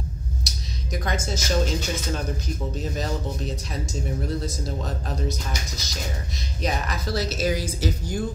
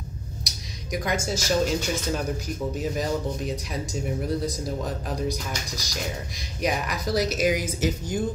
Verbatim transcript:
Your card says show interest in other people, be available, be attentive, and really listen to what others have to share. Yeah, I feel like Aries, if you